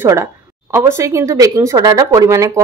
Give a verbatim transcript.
soda, অবশ্যই কিন্তু baking সোডাটা পরিমাণে কম